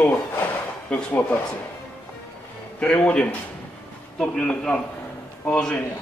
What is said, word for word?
в эксплуатации. Переводим топливный кран в положение